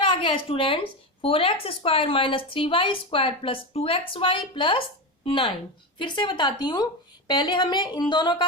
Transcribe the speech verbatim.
आ गया students four x square minus three Y square plus two x Y plus nine. फिर से बताती हूँ, पहले हमें इन दोनों का